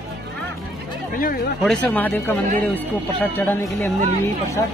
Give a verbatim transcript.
थोड़ेश्वर महादेव का मंदिर है, उसको प्रसाद चढ़ाने के लिए हमने लिए प्रसाद।